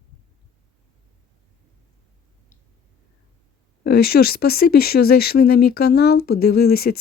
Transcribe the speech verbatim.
Що ж, спасибі, що зайшли на мій канал, подивилися